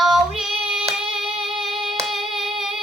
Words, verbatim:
Glory.